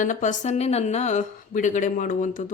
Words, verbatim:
ನನ್ನ ಪರ್ಸನ್ನೇ ನನ್ನ ಬಿಡುಗಡೆ ಮಾಡುವಂಥದ್ದು.